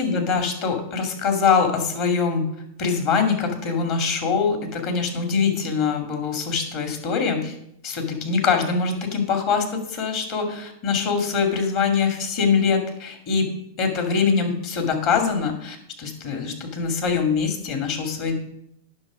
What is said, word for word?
Да, что рассказал о своем призвании, как ты его нашел. Это, конечно, удивительно было услышать твою историю. Все-таки не каждый может таким похвастаться, что нашел свое призвание в семь лет, и это временем все доказано, что, с- ты- что ты на своем месте нашел свое